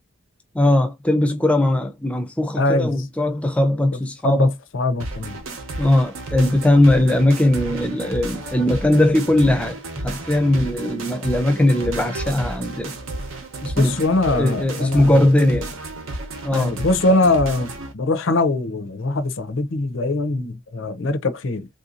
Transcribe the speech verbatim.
اه، تلبس كرة م- منفوخة كده عايز وتقعد تخبط في أصحابك. تخبط في صحابك يعني. اه، البتاع الأماكن ال- المكان ده فيه كل حاجة حرفيا، من الم- الأماكن اللي بعشقها عندنا. اسمه بص وانا اسمه انا جاردينيا. اه بص وانا بروح انا وواحده صاحبتي دايما، آه، نركب خيل.